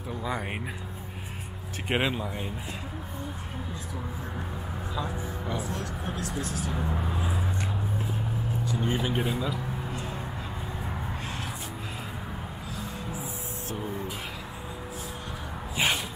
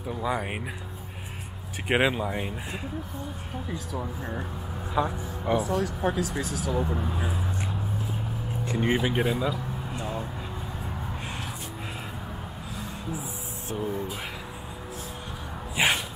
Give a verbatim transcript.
the line to get in line. Look at this parking still in here. Huh? Oh. There's all these parking spaces still open in here. Can you even get in though? No. So, yeah.